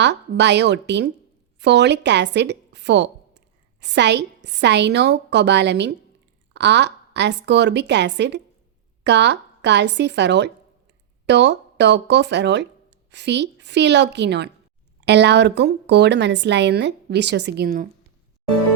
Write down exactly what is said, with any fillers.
Biotin, folic acid four, സൈ സൈനോകൊബാലമിൻ, ആ ascorbic acid, കാ calciferol, to tocopherol, ഫി ഫിലോക്കിനോൺ. എല്ലാവർക്കും കോഡ് മനസ്സിലായെന്ന് വിശ്വസിക്കുന്നു.